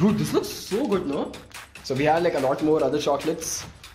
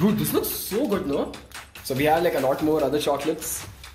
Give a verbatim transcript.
Dude, this looks so good, no? So we have like a lot more other chocolates.